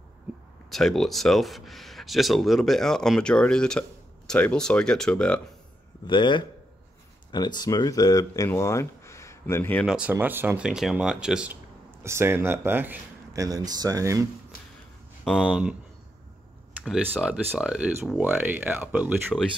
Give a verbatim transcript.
table itself. It's just a little bit out on majority of the ta table, so I get to about there and it's smooth, they're in line, and then here not so much, so I'm thinking I might just sand that back, and then same on this side. This side is way out, but literally